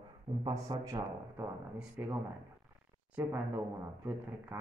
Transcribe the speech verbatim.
un passaggio alto, guarda, mi spiego meglio. Se io prendo una, due, tre